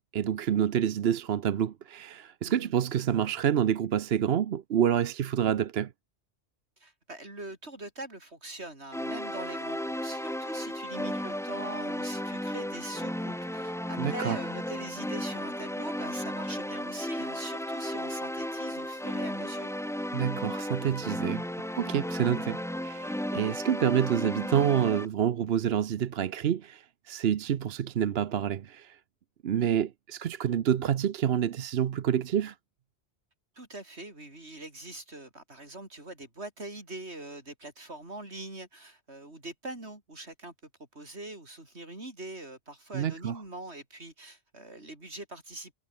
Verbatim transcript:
et donc noter les idées sur un tableau. Est-ce que tu penses que ça marcherait dans des groupes assez grands ou alors est-ce qu'il faudrait adapter? Bah, le tour de table fonctionne, hein, même dans les grands groupes, surtout si tu limites le temps ou si tu crées des sous-groupes. Après, D'accord. heu, noter les idées sur un tableau, bah, ça marche bien aussi, hein, surtout si on synthétise au fur et à mesure. D'accord, synthétiser. OK, c'est noté. Et est-ce que permettre aux habitants, heu, vraiment proposer leurs idées par écrit, c'est utile pour ceux qui n'aiment pas parler? Mais est-ce que tu connais d'autres pratiques qui rendent les décisions plus collectives? Tout à fait, oui, oui. Il existe, heu, bah, par exemple, tu vois, des boîtes à idées, heu, des plateformes en ligne, heu, ou des panneaux où chacun peut proposer ou soutenir une idée, heu, parfois D'accord. anonymement. Et puis, heu, les budgets participatifs